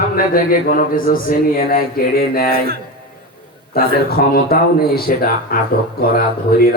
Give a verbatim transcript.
সামনে থেকে কোনো কিছু ছিনিয়ে নেয়, কেড়ে নেয়, তাদের ক্ষমতাও নেই সেটা আটক করা, ধরে